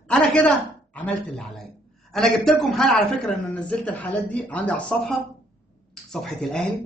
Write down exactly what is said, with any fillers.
انا كده عملت اللي عليا. انا جبت لكم حاله على فكره، انا نزلت الحالات دي عندي على الصفحه، صفحه الاهلي